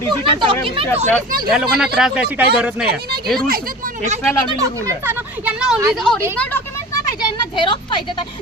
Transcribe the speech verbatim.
Digital सगळ्या गोष्टी असतात, या लोकांना त्रास द्यायची काही गरज नाही आहे. हे रूल्स एक्स्ट्रा लावलेले रूल आहे. यांना ओरिजिनल डॉक्युमेंट नाही पाहिजे, यांना झेरॉक्स पाहिजे.